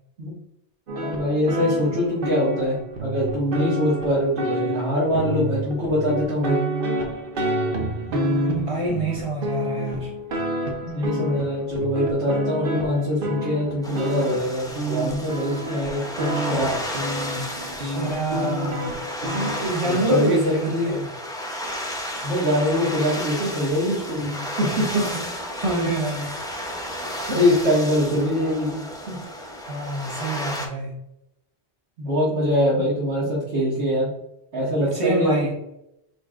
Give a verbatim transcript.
भाई ऐसा ही सोचो तुम, क्या होता है। अगर तुम नहीं सोच पा रहे हो तो भाई फिर हार मान लो, मैं तुमको बता देता हूँ भाई। भाई नहीं समझ आ रहा है यार। नहीं समझ आ रहा है, चलो भाई बता देता हूँ तुमको। आंसर सुन के तुमको मजा आ जाएगा। आंसर है इसका है शराब। जानवर के सही है भाई, जानवर को बुला के लेके चलो उसको। समझ नहीं आ रहा। एक टाइम पर चली। हाँ सही बात है। बहुत मजा आया भाई तुम्हारे साथ खेल के यार, ऐसा लगता है सेम कि भाई।